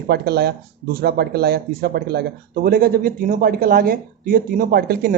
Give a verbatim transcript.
particle लाया, दूसरा particle लाया, तीसरा पार्टिकल आ गया, तो बोलेगा जब ये तीनों पार्टिकल आ गए तो ये तीनों पार्टिकल की